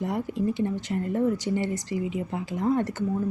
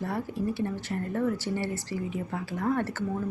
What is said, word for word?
vlog. இன்றைக்கி நம்ம சேனலில் ஒரு சின்ன ரெசிபி வீடியோ பார்க்கலாம். அதுக்கு மூணு